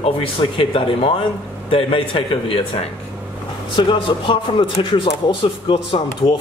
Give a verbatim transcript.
Obviously keep that in mind, they may take over your tank. So guys, apart from the Tetris, I've also got some Dwarf